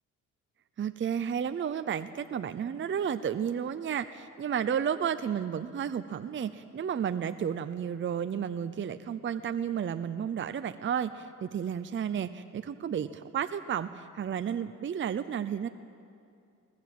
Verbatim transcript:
OK, hay lắm luôn á bạn, cái cách mà bạn nói nó rất là tự nhiên luôn á nha. Nhưng mà đôi lúc á thì mình vẫn hơi hụt hẫng nè, nếu mà mình đã chủ động nhiều rồi nhưng mà người kia lại không quan tâm như mà là mình mong đợi đó bạn ơi. Vậy thì làm sao nè để không có bị th quá thất vọng, hoặc là nên biết là lúc nào thì nên